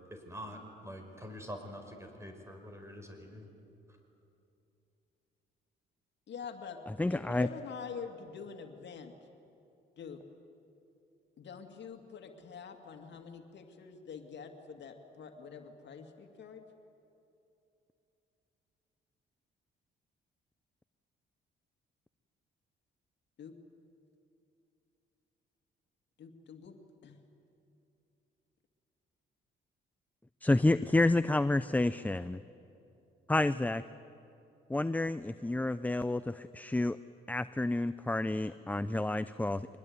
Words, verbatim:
If not, like, cover yourself enough to get paid for whatever it is that you do. Yeah, but I think I you're hired to do an event. Do don't you put a cap on how many pictures they get for that whatever price you charge? Doop. Doop, doop, doop. So here, here's the conversation. Hi, Zach. Wondering if you're available to shoot afternoon party on July twelfth